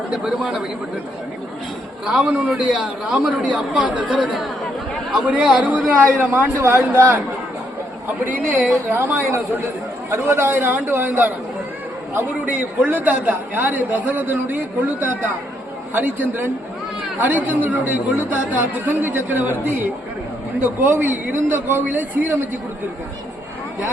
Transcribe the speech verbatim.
இந்த பெருமானை வழிபட்டு ராவணனுடைய ராமனுடைய அப்பா தசரதன் அவரே அறுபதாயிரம் ஆண்டு வாழ்ந்தார் அப்படின்னு ராமாயணம் சொல்லுது. அறுபதாயிரம் ஆண்டு வாழ்ந்தாராம். அவருடைய கொள்ளு தாத்தா யாரு? தசரதனுடைய கொள்ளு தாத்தா ஹரிச்சந்திரன். ஹரிச்சந்திரனுடைய கொள்ளு தாத்தா திசங்க சக்கரவர்த்தி இந்த கோவில் இருந்த கோவிலை சீரமைச்சு கொடுத்திருக்காரு.